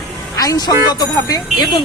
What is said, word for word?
আইনসঙ্গতভাবে এবং